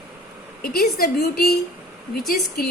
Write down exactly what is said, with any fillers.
It is the beauty which is created